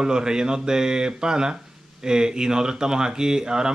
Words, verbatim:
los rellenos de pana. Eh, y nosotros estamos aquí ahora